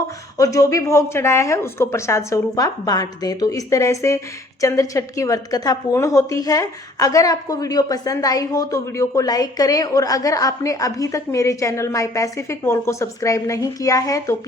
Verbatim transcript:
और जो भी भोग चढ़ाया है उसको प्रसाद स्वरूप आप बांट दें। तो इस तरह से चंद्र छठ की व्रत कथा पूर्ण होती है। अगर आपको वीडियो पसंद आई हो तो वीडियो को लाइक करें, और अगर आपने अभी तक मेरे चैनल माय पैसिफिक वर्ल्ड को सब्सक्राइब नहीं किया है तो